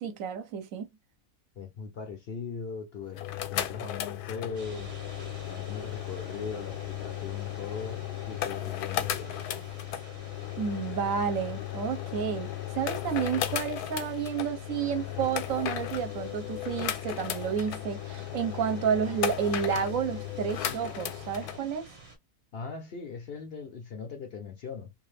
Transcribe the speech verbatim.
Sí, claro, sí, sí. Es muy parecido, tú ves, entras a un museo, tienes como el recorrido, la explicación, todo súper, súper interesante. Mm, vale, ok. ¿Sabes también cuál estaba viendo así en fotos? No sé si de pronto tú fuiste, también lo viste, en cuanto a los, la- el lago Los Tres Ojos, ¿sabes cuál es? Ah, sí, ese es el del el cenote que te menciono.